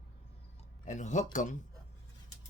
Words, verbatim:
and hook them